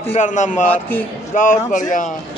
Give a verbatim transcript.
नाम बहुत बढ़िया।